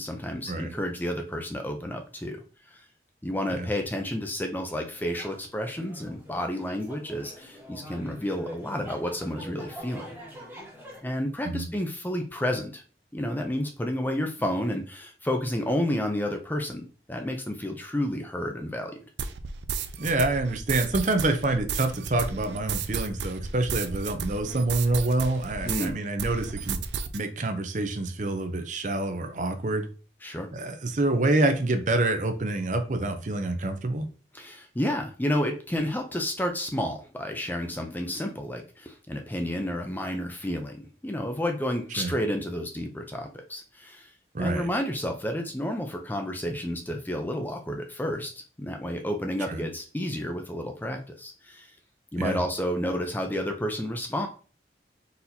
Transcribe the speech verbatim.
sometimes right. encourage the other person to open up too. You want to yeah. pay attention to signals like facial expressions and body language, as these can reveal a lot about what someone is really feeling. And practice being fully present. You know, that means putting away your phone and focusing only on the other person. That makes them feel truly heard and valued. Yeah, I understand. Sometimes I find it tough to talk about my own feelings, though, especially if I don't know someone real well. I, mm. I mean, I notice it can make conversations feel a little bit shallow or awkward. Sure. Uh, is there a way I can get better at opening up without feeling uncomfortable? Yeah, you know, it can help to start small by sharing something simple like an opinion or a minor feeling. You know, avoid going sure. straight into those deeper topics. Right. And remind yourself that it's normal for conversations to feel a little awkward at first. And that way opening sure. up gets easier with a little practice. You yeah. might also notice how the other person responds.